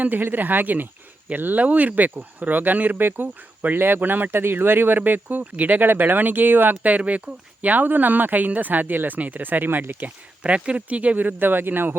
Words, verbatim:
ಅಂತ ಹೇಳಿದರೆ ಹಾಗೆಯೇ ಎಲ್ಲವೂ ಇರಬೇಕು. ರೋಗನೂ ಇರಬೇಕು, ಒಳ್ಳೆಯ ಗುಣಮಟ್ಟದ ಇಳುವರಿ ಬರಬೇಕು, ಗಿಡಗಳ ಬೆಳವಣಿಗೆಯೂ ಆಗ್ತಾ ಇರಬೇಕು. ಯಾವುದು ನಮ್ಮ ಕೈಯಿಂದ ಸಾಧ್ಯ ಇಲ್ಲ ಸ್ನೇಹಿತರೆ ಸರಿ ಮಾಡಲಿಕ್ಕೆ. ಪ್ರಕೃತಿಗೆ ವಿರುದ್ಧವಾಗಿ ನಾವು